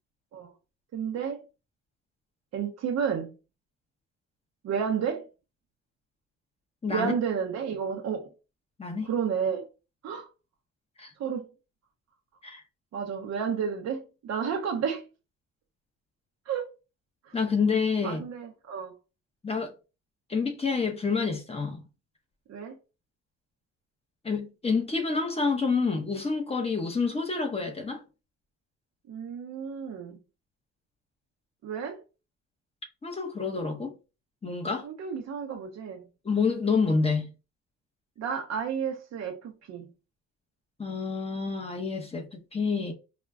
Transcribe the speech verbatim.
어. 근데 엔팁은 왜 안 돼? 왜 나는 안 되는데? 이거, 어, 나네. 그러네. 서로, 맞아. 왜 안 되는데? 난 할 건데? 나 근데 맞네. 어. 나 엠비티아이에 불만 있어. 왜? 엔팁은 항상 좀 웃음거리, 웃음 소재라고 해야 되나? 음, 왜? 항상 그러더라고. 뭔가? 성격 이상한가 보지. 뭐, 넌 뭔데? 나 아이에스에프피. 아, 아이에스에프피.